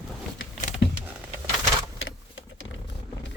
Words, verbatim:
(no speech)